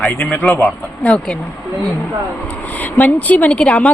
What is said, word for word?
ఐదు మీటర్ల వాడతారు. ఓకే, మంచి మనకి రామ